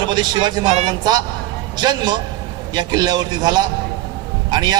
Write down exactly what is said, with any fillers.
छत्रपती शिवाजी महाराजांचा जन्म या किल्ल्यावरती झाला आणि